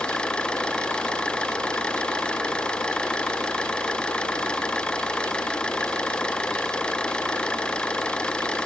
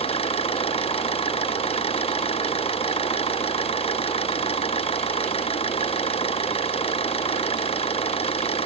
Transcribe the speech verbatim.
(no speech)